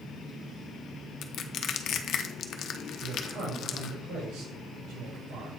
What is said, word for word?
Your tongue comes to place to make fun.